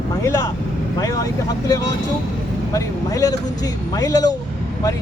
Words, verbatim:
మహిళ వైవాహిక హక్కులే కావచ్చు, మరి మహిళల గురించి మహిళలు మరి